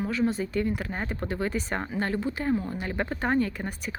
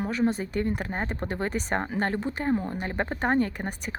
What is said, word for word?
Можемо зайти в інтернет і подивитися на любу тему, на любе питання, яке нас цікавить.